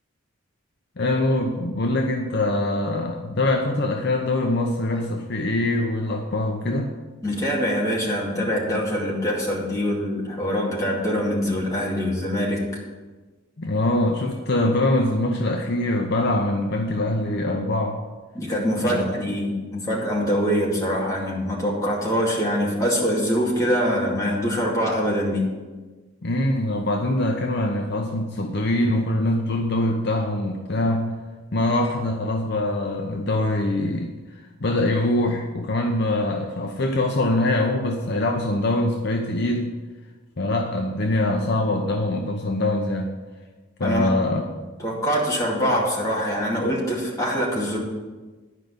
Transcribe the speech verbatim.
ايه بقول بقول لك انت متابع الفترة الأخيرة الدوري المصري بيحصل فيه ايه وايه الأخبار وكده. متابع يا باشا، متابع الدوشة اللي بتحصل دي والحوارات بتاعت بيراميدز والأهلي والزمالك. اه شفت بيراميدز الماتش الأخير بلع من البنك الأهلي أربعة. دي كانت مفاجأة، دي مفاجأة مدوية بصراحة، يعني ما توقعتهاش يعني في أسوأ الظروف كده ما ياخدوش أربعة أبدا دي. امم وبعدين ده كانوا يعني خلاص متصدرين وكل الناس بتقول الدوري بتاعهم وبتاع. مرة واحدة خلاص بقى الدوري بدأ يروح، وكمان بقى في أفريقيا وصلوا النهائي أهو، بس هيلعبوا صن داونز فريق تقيل. فلا الدنيا صعبة قدامهم قدام صن داونز يعني. ف أنا ما توقعتش أربعة بصراحة، يعني أنا قلت في أحلك الظروف